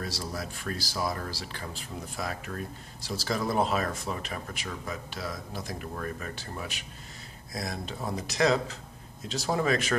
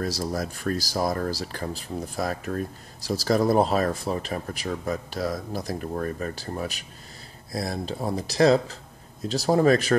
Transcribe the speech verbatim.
is a lead-free solder as it comes from the factory, so it's got a little higher flow temperature, but uh, nothing to worry about too much. And on the tip, you just want to make sure